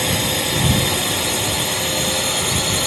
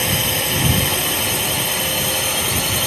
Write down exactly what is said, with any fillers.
(no speech)